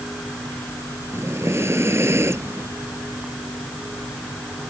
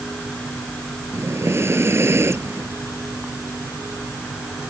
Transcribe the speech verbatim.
(no speech)